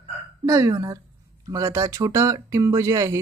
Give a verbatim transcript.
डावी होणार. मग आता छोटं टिंब जे आहे